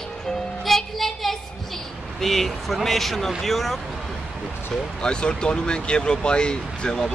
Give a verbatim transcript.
The formation of Europe. Այսօր տոնում ենք Եվրոպայի ձևավորումը